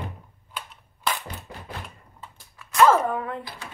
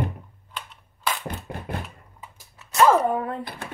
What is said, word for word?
Hold on.